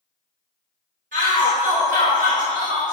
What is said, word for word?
(no speech)